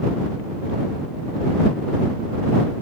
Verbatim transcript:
(no speech)